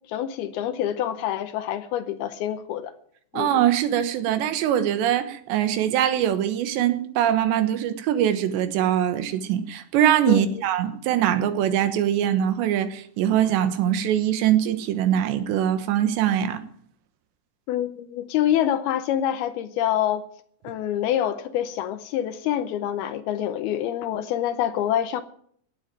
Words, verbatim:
整体整体的状态来说还是会比较辛苦的，嗯。哦，是的是的。但是我觉得，呃，谁家里有个医生，爸爸妈妈都是特别值得骄傲的事情。不知道你嗯。想在哪个国家就业呢？或者以后想从事医生具体的哪一个方向呀？嗯，就业的话，现在还比较，嗯，没有特别详细的限制到哪一个领域，因为我现在在国外上。